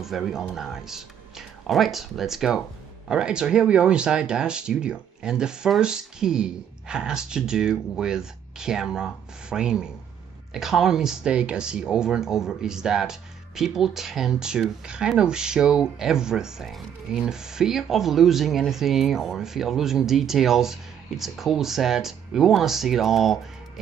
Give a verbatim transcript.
very own eyes. All right, let's go. All right, so here we are inside Dash Studio, and the first key has to do with camera framing. A common mistake I see over and over is that people tend to kind of show everything in fear of losing anything or in fear of losing details. It's a cool set, we want to see it all,